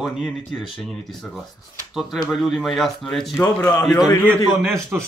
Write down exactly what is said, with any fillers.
Ovo nije niti rješenje, niti saglasnost. To treba ljudima jasno reći. Dobro, ali i da nije ljudi... to nešto